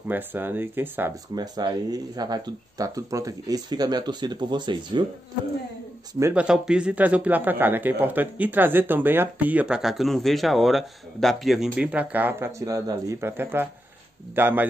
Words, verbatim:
Começando e quem sabe, se começar aí, já vai tudo, tá tudo pronto aqui. Esse fica a minha torcida por vocês, viu? É. Primeiro botar o piso e trazer o pilar pra cá, né? Que é importante. E trazer também a pia pra cá, que eu não vejo a hora da pia vir bem pra cá, pra tirar dali, pra, até pra dar mais